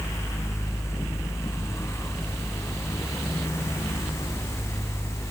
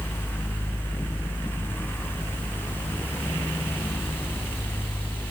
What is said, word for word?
(no speech)